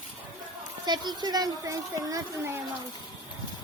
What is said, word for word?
చెట్లు చూడండి ఫ్రెండ్స్, ఎన్నో ఉన్నాయో మావి.